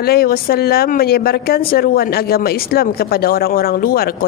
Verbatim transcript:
alaihi wasallam menyebarkan seruan agama Islam kepada orang-orang luar